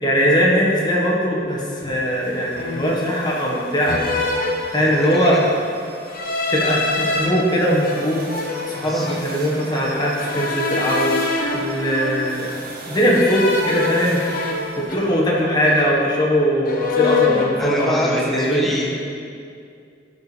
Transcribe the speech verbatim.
يعني زي ما انت تلاقي برضه، بس آه، يعني الهوايه بصراحه ممتعه. فاهم اللي هو تبقى في خروج كده وخروج، صحابك بيكلموك مثلا عن الاكل تنزل تلعبوا، ال- الدنيا بتفوت كده فاهم، وبتروحوا تاكلوا حاجه او تشربوا عصير اصلا انا المفضل بقى عندك. بالنسبه لي